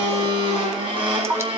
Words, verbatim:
(no speech)